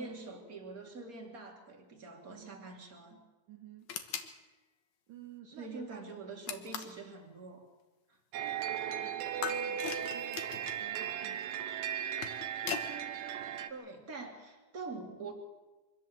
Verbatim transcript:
练手臂，我都是练大腿比较多，下半身。嗯哼，嗯，所以就感觉我的手臂其实很弱。对，但但我我